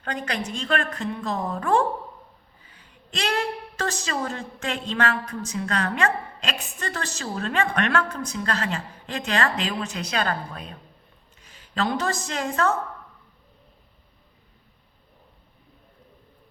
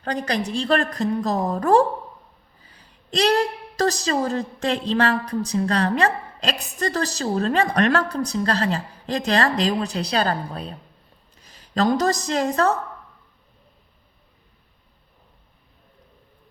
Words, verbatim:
그러니까 이제 이걸 근거로 일 도씨 오를 때 이만큼 증가하면 엑스 도씨 오르면 얼만큼 증가하냐에 대한 내용을 제시하라는 거예요. 영 도씨에서